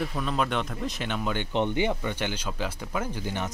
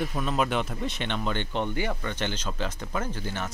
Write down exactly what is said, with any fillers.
Phone number দেওয়া থাকবে, সেই নাম্বারে কল দিয়ে আপনারা চাইলে শপে আসতে পারেন। যদি না